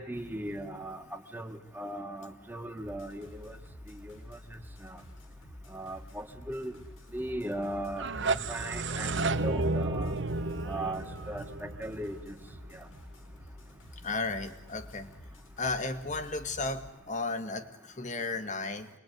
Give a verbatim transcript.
the uh, observe, uh, observable uh, universe, the universe is uh, uh, possibly uh, infinite and without uh, uh, sp- spectral ages. Yeah. All right. Okay. Uh, if one looks up on a clear night,